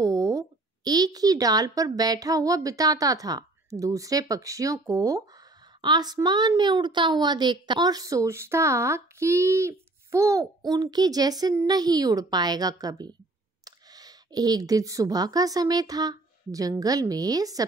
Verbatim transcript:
को एक ही डाल पर बैठा हुआ बिताता था, दूसरे पक्षियों को आसमान में उड़ता हुआ देखता और सोचता कि वो उनके जैसे नहीं उड़ पाएगा कभी। एक दिन सुबह का समय था। जंगल में सब